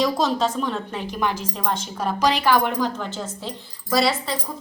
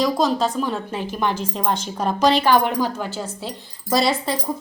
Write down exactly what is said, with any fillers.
देव कोणताच म्हणत नाही की माझी सेवा अशी करा, पण एक आवड महत्त्वाची असते. बऱ्याच ताई खूप